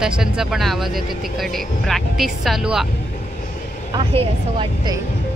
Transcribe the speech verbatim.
तशांचा पण आवाज येतो तिकडे. प्रॅक्टिस चालू आहे असं वाटतंय.